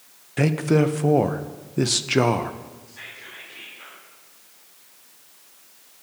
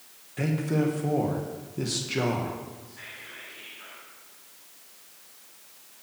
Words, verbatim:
Take therefore this jar,